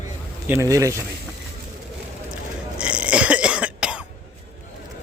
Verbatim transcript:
ఈయన వీరేశని.